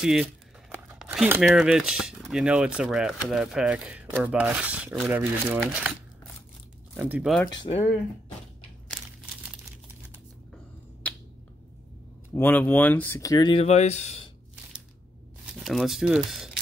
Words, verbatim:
see Pete Maravich, you know it's a wrap for that pack or a box or whatever you're doing. Empty box there. One of one security device. And let's do this.